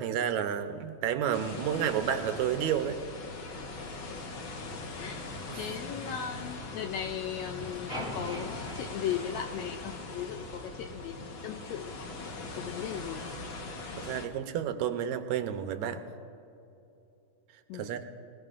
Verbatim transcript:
Thành ra là cái mà mỗi ngày một bạn của tôi điêu đấy. Thế đợt này em có chuyện gì với bạn này không? Ví dụ có cái chuyện gì tâm sự, có vấn đề gì? Thật ra thì hôm trước là tôi mới làm quen được một người bạn. Thật ra